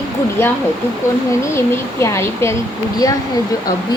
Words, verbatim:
गुड़िया है, तू कौन है? नहीं, ये मेरी प्यारी प्यारी गुड़िया है जो अभी